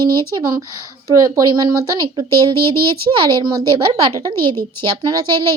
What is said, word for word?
নিয়েছি এবং পরিমাণ মতন একটু তেল দিয়ে দিয়েছি আর এর মধ্যে এবার বাটাটা দিয়ে দিচ্ছি। আপনারা চাইলে